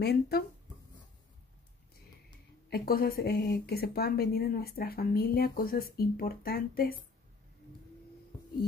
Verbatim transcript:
momento. Hay cosas eh, que se puedan venir en nuestra familia, cosas importantes.